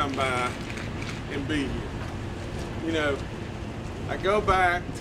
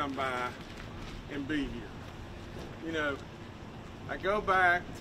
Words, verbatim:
come by and be here. You know, I go back